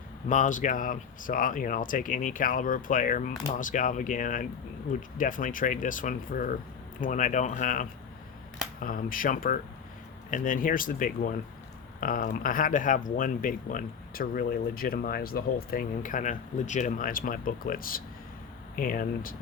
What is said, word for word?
Mozgov, so I'll, you know, I'll take any caliber player. Mozgov again, I would definitely trade this one for one I don't have. Um, Shumpert. And then here's the big one. Um, I had to have one big one to really legitimize the whole thing and kind of legitimize my booklets. And